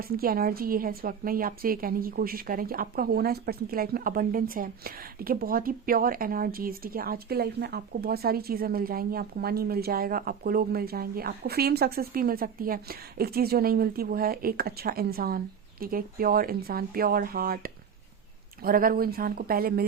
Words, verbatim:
Person की energy ये है इस वक्त में, ये आपसे ये कहने की कोशिश करें कि आपका होना इस पर्सन की लाइफ में अबंडेंस है, ठीक है, बहुत ही प्योर एनर्जीज, ठीक है। आज की लाइफ में आपको बहुत सारी चीज़ें मिल जाएंगी, आपको मनी मिल जाएगा, आपको लोग मिल जाएंगे, आपको फेम सक्सेस भी मिल सकती है। एक चीज़ जो नहीं मिलती वो है एक अच्छा इंसान, ठीक है, एक प्योर इंसान, प्योर हार्ट। और अगर वो इंसान को पहले मिल